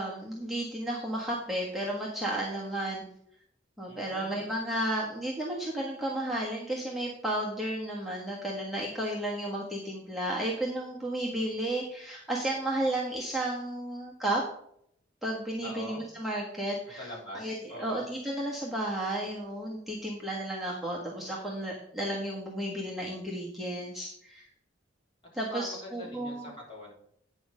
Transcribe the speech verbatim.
Um, hindi din ako makape pero matsaa naman. Oh, pero may mga hindi naman siya gano'n kamahalan kasi may powder naman na gano'n na ikaw lang yung magtitimpla. Ayoko ng bumibili kasi ang mahal ng isang cup 'pag binibili mo Oo, sa market. sa Kaya labas, oo, oo. dito na lang sa bahay, oo, nagtitimpla na lang ako tapos ako na na lang yung bumibili ng ingredients. At saka Tapos maganda din 'yan sa oo. katawan.